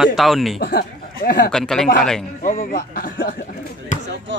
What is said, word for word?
tahun nih, bukan kaleng-kaleng. Oh, Bapak.